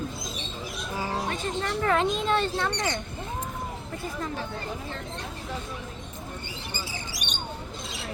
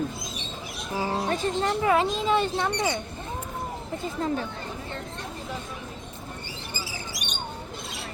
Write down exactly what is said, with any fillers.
Uh, What's his number? I need to know his number. What's his number?